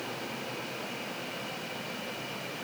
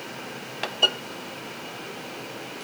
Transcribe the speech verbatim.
(no speech)